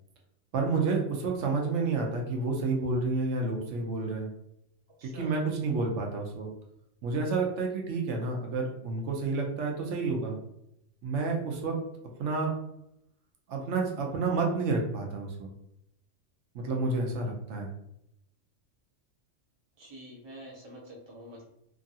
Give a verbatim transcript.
पर मुझे उस वक़्त समझ में नहीं आता कि वो सही बोल रही हैं या लोग सही बोल रहे हैं, क्योंकि अच्छा। मैं कुछ नहीं बोल पाता उस वक़्त। मुझे ऐसा लगता है कि ठीक है ना, अगर उनको सही लगता है तो सही होगा। मैं उस वक़्त अपना अपना अपना मत नहीं रख पाता उस वक़्त, मतलब मुझे ऐसा लगता है। जी, मैं समझ सकता हूँ मस